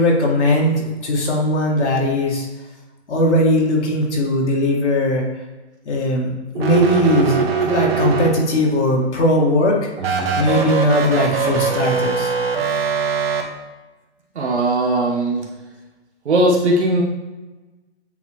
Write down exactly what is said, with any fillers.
recommend to someone that is already looking to deliver um, maybe like competitive or pro work, maybe not like for starters? Um, well, speaking